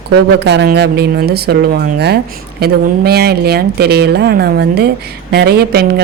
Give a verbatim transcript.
கோபக்காரங்க அப்படின்னு வந்து சொல்லுவாங்க. இது உண்மையா இல்லையான்னு தெரியல. ஆனால் வந்து நிறைய பெண்கள்